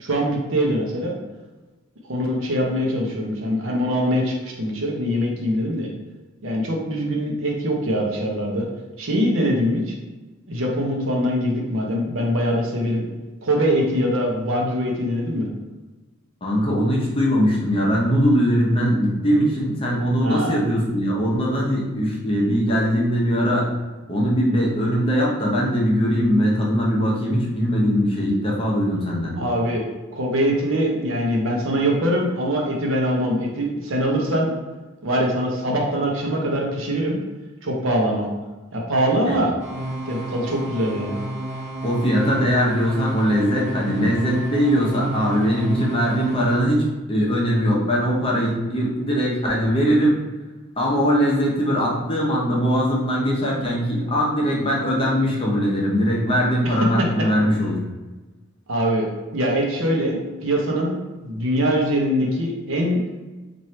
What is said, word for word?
Şu an bitti evde mesela. Onu şey yapmaya çalışıyorum. Hem, hem onu almaya çıkmıştım dışarı. Bir yemek yiyeyim dedim de. Yani çok düzgün et yok ya dışarılarda. Şeyi denedim mi hiç? Japon mutfağından girdik madem. Ben bayağı da severim. Kobe eti ya da Wagyu eti denedim mi? Kanka onu hiç duymamıştım ya. Ben noodle üzerinden gittiğim için sen onu nasıl Ha, yapıyorsun ya? Ondan hani üş- e, bir geldiğimde bir ara onu bir be- önümde yap da ben de bir göreyim ve tadına bir bakayım. Hiç bilmediğim bir şey. İlk defa duydum senden. abi Kobe etini yani ben sana yaparım ama eti ben almam. Eti sen alırsan var ya sana sabahtan akşama kadar pişiririm. Çok pahalı ama. Ya pahalı ama Yani tadı çok güzel yani. o fiyata değer diyorsan o lezzet hani lezzet değiyorsa abi benim için verdiğim paranın hiç e, önemi yok. Ben o parayı di- direkt hani veririm ama o lezzeti bir attığım anda boğazımdan geçerken ki an direkt ben ödenmiş kabul ederim. Direkt verdiğim paranın hakkını vermiş olurum. Abi ya et şöyle piyasanın dünya üzerindeki en